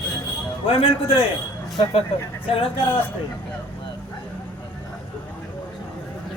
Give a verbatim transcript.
वयमेन कुत्रे सगळंच करावं असतंय.